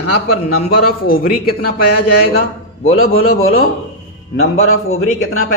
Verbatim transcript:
यहाँ पर number of ovary कितना पाया जाएगा? बोलो बोलो बोलो, नंबर ऑफ ओवरी कितना